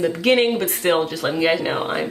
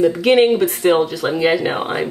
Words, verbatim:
the beginning, but still just letting you guys know I'm